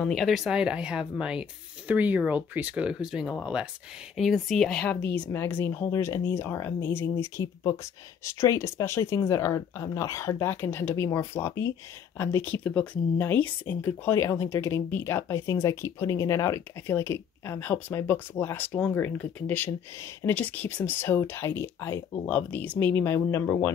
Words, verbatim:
On the other side, I have my three-year-old preschooler who's doing a lot less. And you can see I have these magazine holders, and these are amazing. These keep books straight, especially things that are um, not hardback and tend to be more floppy. Um, they keep the books nice and good quality. I don't think they're getting beat up by things I keep putting in and out. I feel like it um, helps my books last longer in good condition, and it just keeps them so tidy. I love these. Maybe my number one